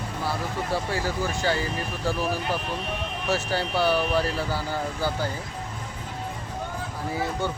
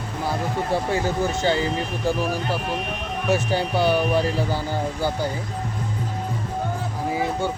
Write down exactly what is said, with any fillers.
माझं सुद्धा पहिलंच वर्ष आहे. मी सुद्धा लोणंदपासून फर्स्ट टाईम पा वारीला जाणार जात आहे आणि भरपूर